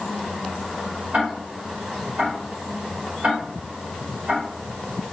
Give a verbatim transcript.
(no speech)